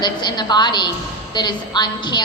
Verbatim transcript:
that's in the body that is uncancelable.